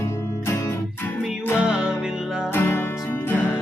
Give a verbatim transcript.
ไม่ว่าเวลา